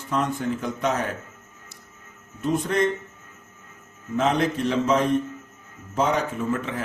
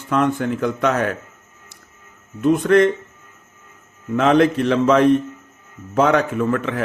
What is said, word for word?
स्थान से निकलता है। दूसरे नाले की लंबाई बारह किलोमीटर है।